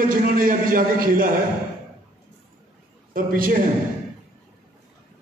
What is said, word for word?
जिन्होंने अभी जाके खेला है सब पीछे हैं।